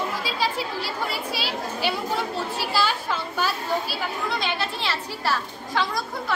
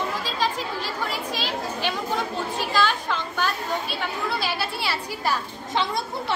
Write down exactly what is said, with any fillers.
অন্যদের কাছে তুলে ধরেছে এমন কোনো পত্রিকা, সংবাদ, লোকে বা পুরনো ম্যাগাজিনে আছে তা সংরক্ষণ